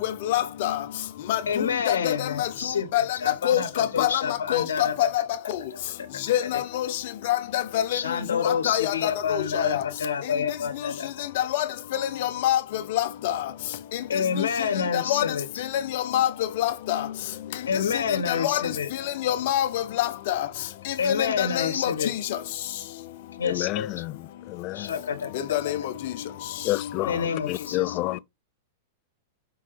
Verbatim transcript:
with laughter. Madunda de Mazum Balamacos Capalamacos Capalabaco. Zenano Sibranda Velenu Ataya Dadosaya. In this new season, the Lord is filling your mouth with laughter. In this Amen. New season, the Lord is filling your mouth with laughter. In this Amen. Season, the Lord is filling your mouth with laughter. Even Amen. In the name of Jesus. Amen. Amen. In the name of Jesus. Yes, Lord. In the name of Jesus.